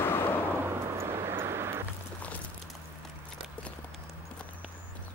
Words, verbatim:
(no speech)